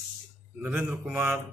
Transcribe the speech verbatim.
Narendra Kumar